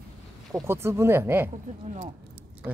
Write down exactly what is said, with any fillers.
これ小粒のやね。小粒の。